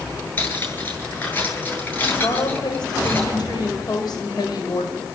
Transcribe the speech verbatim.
Borrow is to impose in heavy water.